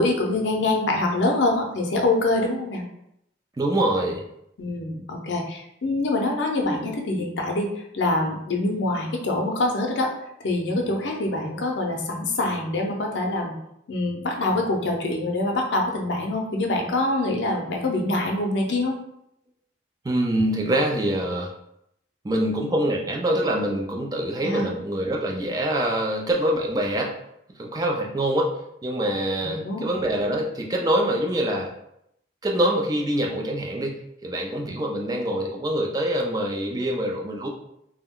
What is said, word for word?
Ý, cũng như ngang ngang bạn hoặc là lớn hơn á thì sẽ ô kê, đúng hông nè? Đúng rồi. Ừm, ô kê. Ưm, nhưng mà nếu nói như vậy nha, thế thì hiện tại đi là dụ như ngoài cái chỗ mà có sở thích đó đó, thì những cái chỗ khác thì bạn có, gọi là, sẵn sàng để mà có thể là, ừm, bắt đầu cái cuộc trò chuyện rồi để mà bắt đầu cái tình bạn hông? Kiểu như, bạn có nghĩ là bạn có bị ngại ngùng này kia hông? Ừm, thiệt ra thì, ờ, mình cũng không ngại lắm đâu, tức là mình cũng tự thấy mình là À. một người rất là dễ, a, kết nối bạn bè á, cũng khá là hoạt ngôn á. Nhưng mà cái Hiểu. vấn đề là đó, thì kết nối mà, giống như là, kết nối mà khi đi nhậu chẳng hạn đi, thì bạn cũng hiểu mà mình đang ngồi thì cũng có người tới, a, mời bia, mời rượu mình uống.